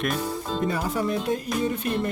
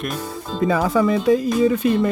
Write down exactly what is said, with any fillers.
പിന്നെ ആ സമയത്ത് ഈ ഒരു ഫീമെയിൽ